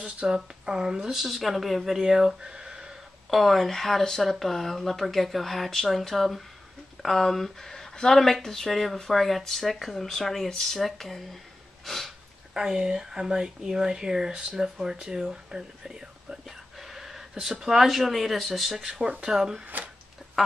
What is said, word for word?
What's up? Um, this is going to be a video on how to set up a leopard gecko hatchling tub. Um, I thought I'd make this video before I got sick because I'm starting to get sick, and I I might you might hear a sniffle or two during the video. But yeah, the supplies you'll need is a six quart tub.